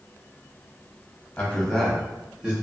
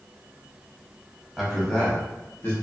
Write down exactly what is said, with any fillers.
After that, his